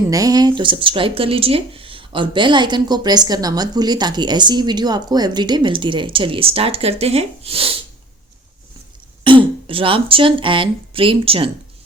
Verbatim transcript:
नए हैं तो सब्सक्राइब कर लीजिए और बेल आइकन को प्रेस करना मत भूलिए ताकि ऐसी ही वीडियो आपको एवरीडे मिलती रहे। चलिए स्टार्ट करते हैं। रामचंद्र एंड प्रेमचंद।